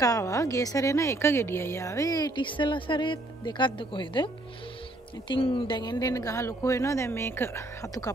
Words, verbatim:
ආවා. ගිය සැරේ නම් එක ගෙඩියයි ආවේ. ඊට ඉස්සෙල්ලා සැරේ දෙකක්ද කොහෙද? ඉතින් දැන් එන්න එන්න ගහ ලොකු වෙනවා. දැන් මේක හතු